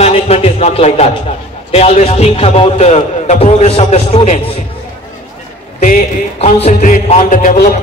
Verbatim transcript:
management is not like that. They always think about uh, the progress of the students. They concentrate on the development